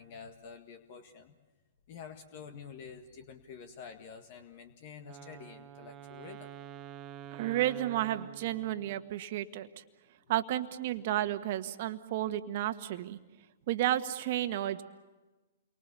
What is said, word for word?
As the earlier portion, we have explored new layers, deepened previous ideas, and maintained a steady intellectual rhythm. A rhythm I have genuinely appreciated. Our continued dialogue has unfolded naturally, without strain or